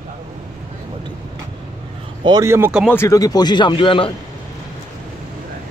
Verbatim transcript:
और ये मुकम्मल सीटों की पोशीश हम जो है ना